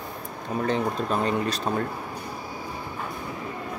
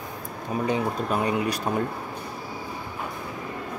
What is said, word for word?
தமிழ்லையும் கொடுத்துருக்காங்க, இங்கிலீஷ் தமிழ்.